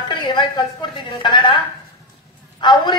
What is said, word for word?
ಕಲ್ಸ್ಕೊಡ್ತಿದ್ದೀನಿ ಕನ್ನಡ. ಅವ್ರ